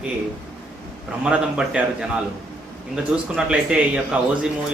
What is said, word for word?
బ్రహ్మరథం పట్టారు జనాలు. ఇంకా చూసుకున్నట్లయితే ఈ యొక్క ఓజీ మూవీ